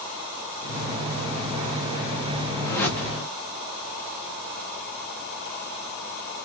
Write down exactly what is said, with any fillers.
(no speech)